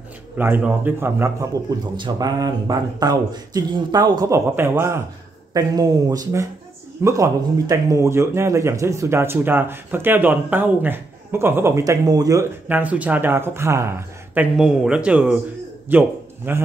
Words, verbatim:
รายล้อมด้วยความรักความอบอุ่นของชาวบ้านบ้านเต้าจริงๆเต้าเขาบอกว่าแปลว่าแตงโมใช่ไหมเมื่อก่อนคงมีแตงโมเยอะแน่เลยอย่างเช่นสุดาชูดาพระแก้วดอนเต้าไงเมื่อก่อนเขาบอกมีแตงโมเยอะนางสุชาดาเขาผ่าแตงโมแล้วเจอหยกนะฮะ